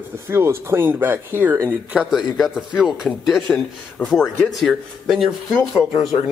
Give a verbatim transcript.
If the fuel is cleaned back here and you got the you got the fuel conditioned before it gets here, then your fuel filters are